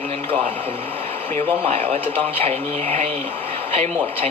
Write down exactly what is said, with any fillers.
เงินก่อนคุณมีเป้าหมายว่าจะต้องใช้หนี้ให้ให้หมดใช้